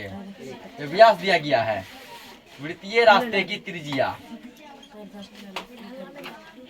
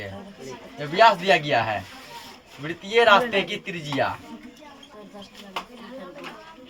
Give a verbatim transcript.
व्यास दिया गया है। वृत्तीय रास्ते की त्रिज्या